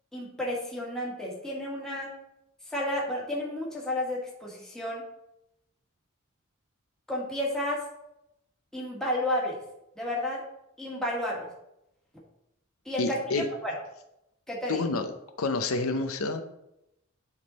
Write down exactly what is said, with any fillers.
impresionantes. Tiene una sala, bueno, tiene muchas salas de exposición con piezas invaluables, de verdad, invaluables. Y el y, castillo, eh, bueno, ¿qué te ¿tú digo? ¿Conoces el museo?